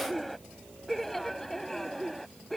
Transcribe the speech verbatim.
(no speech)